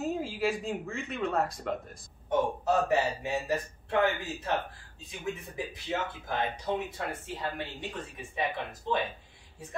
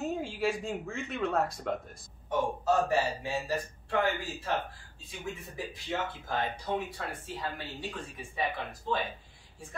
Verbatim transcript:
Why are you guys being weirdly relaxed about this? Oh, uh bad, man. That's probably really tough. You see, we're just a bit preoccupied. Tony's trying to see how many nickels he can stack on his forehead.